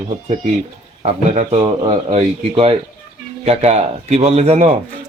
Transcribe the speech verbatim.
হচ্ছে কি আপনারা তো ওই কি কয় কাকা কি বলে জানো